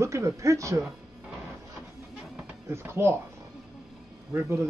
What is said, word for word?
Look at the picture. It's cloth. We're able to